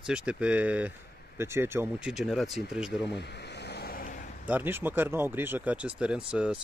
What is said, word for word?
țește pe, pe ceea ce au muncit generații întregi de români. Dar nici măcar nu au grijă ca acest teren să